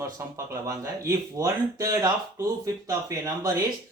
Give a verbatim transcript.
or sum பார்க்கலாம் வாங்க. If one third of two fifth of a number is